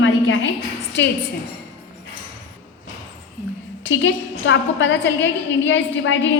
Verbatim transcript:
हमारी क्या है, स्टेट्स हैं। ठीक है, तो आपको पता चल गया कि इंडिया इज डिवाइडेड